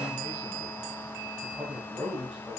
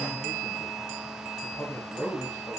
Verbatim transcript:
Basically, the public roads